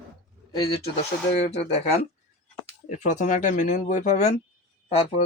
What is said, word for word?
এই যে একটু দর্শকদের দেখান, প্রথমে একটা ম্যানুয়াল বই পাবেন, তারপর